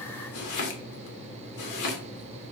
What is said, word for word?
(no speech)